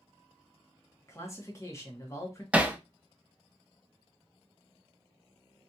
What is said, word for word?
Classification of all